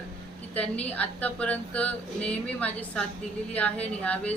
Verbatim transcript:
की त्यांनी आतापर्यंत नेहमी माझी साथ दिलेली आहे आणि यावेळेस